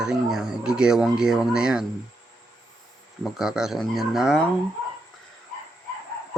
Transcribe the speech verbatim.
ring niya, gigewang-gewang na yan. Magkakaroon niya ng